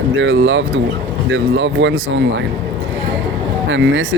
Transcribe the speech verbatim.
their loved their loved ones online. A message